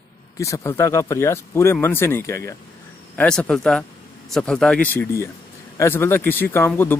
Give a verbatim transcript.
कि सफलता का प्रयास पूरे मन से नहीं किया गया। असफलता सफलता की सीढ़ी है। असफलता किसी काम को